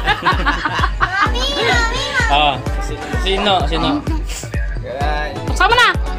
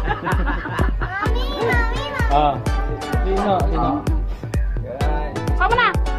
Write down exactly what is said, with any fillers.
Mami, mami, mami. Oh, sino, sino? Sama na.